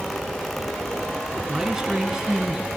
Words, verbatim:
Mighty Streams News.